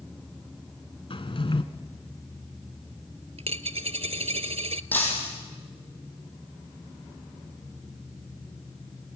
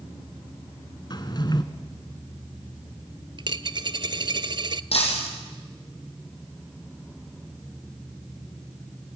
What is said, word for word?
(no speech)